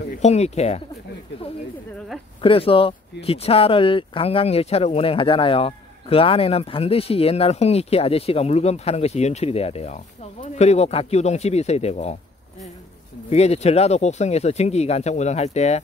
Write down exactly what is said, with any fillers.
홍익회. 홍익회 들어가. 그래서 기차를 관광 열차를 운행하잖아요. 그 안에는 반드시 옛날 홍익회 아저씨가 물건 파는 것이 연출이 돼야 돼요. 그리고 각기우동집이 있어야 되고. 그게 이제 전라도 곡성에서 전기기관차 운행할 때